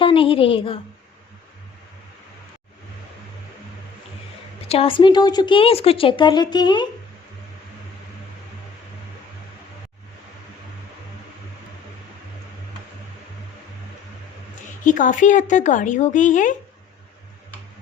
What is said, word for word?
नहीं रहेगा। पचास मिनट हो चुके हैं, इसको चेक कर लेते हैं। ये काफ़ी हद तक गाढ़ी हो गई है।